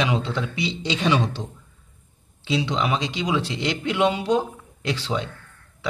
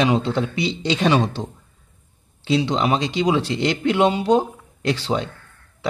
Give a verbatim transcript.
হতো, তাহলে পি এখানে হতো, কিন্তু আমাকে কি বলেছে এপি লম্ব এক্স ওয়াই।